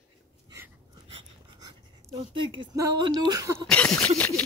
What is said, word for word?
Jag tänker snabba nog.